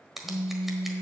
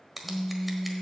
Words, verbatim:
(no speech)